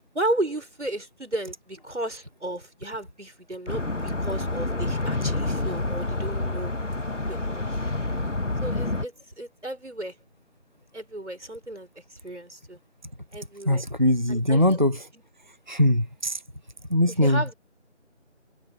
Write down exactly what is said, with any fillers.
Why will you fail a student because of you have beef with them, not because of they actually fail or they don't know the so it's it's it's everywhere. Everywhere. Something I've experienced too. Everywhere. That's crazy. And The amount every of hmm, I'm if you listening. have